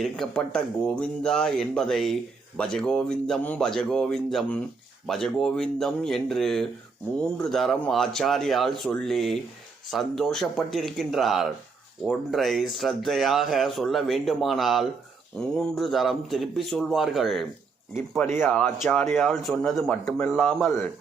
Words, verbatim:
இருக்கப்பட்ட கோவிந்தா என்பதை பஜகோவிந்தம் பஜகோவிந்தம் பஜகோவிந்தம் என்று மூன்று தரம் ஆச்சாரியால் சொல்லி சந்தோஷப்பட்டிருக்கின்றார். ஒன்றை ஸ்ரத்தையாக சொல்ல வேண்டுமானால் மூன்று தரம் திருப்பி சொல்வார்கள். இப்படி ஆச்சாரியால் சொன்னது மட்டுமில்லாமல்